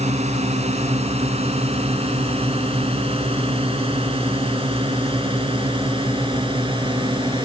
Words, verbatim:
(no speech)